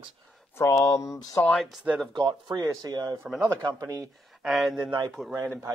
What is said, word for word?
from sites that have got free S E O from another company, and then they put random pages